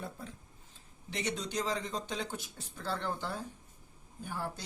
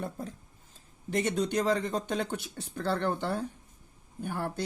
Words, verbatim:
पर देखिए द्वितीय वर्ग का उत्तलक कुछ इस प्रकार का होता है। यहाँ पे